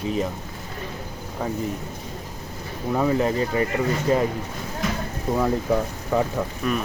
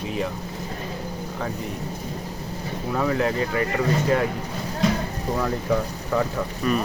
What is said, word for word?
ਕੀ ਆ ਹਾਂਜੀ ਉਹਨਾਂ ਨੇ ਲੈ ਗਏ ਟਰੈਕਟਰ ਵੇਚਿਆ ਜੀ ਸੋਨਾਲੀਕਾ ਸੱਠ